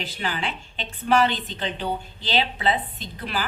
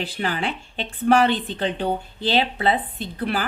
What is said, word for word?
ഇക്വേഷനാണ് X bar is equal to A plus sigma